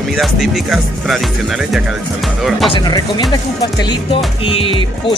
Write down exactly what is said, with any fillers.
Comidas típicas tradicionales de acá de El Salvador. Pues se nos recomienda que un pastelito y